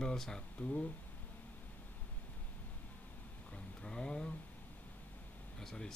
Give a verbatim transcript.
Kontrol satu, kontrol, ah, sorry